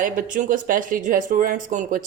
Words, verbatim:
बच्चों को स्पेशली जो है स्टूडेंट्स को उनको